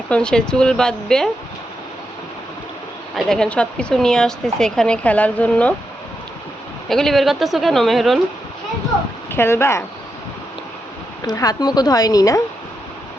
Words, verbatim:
এখন সে চুল বাঁধবে। আর দেখেন সব কিছু নিয়ে আসতেছে এখানে খেলার জন্য। এগুলি বের করতেছো কেন মেহরুন? খেলবা? হাত মুখ ধয়নি না?